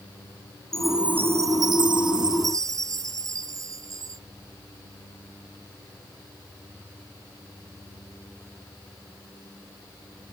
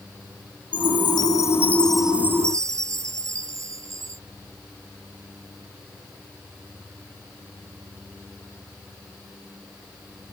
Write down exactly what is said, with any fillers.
(no speech)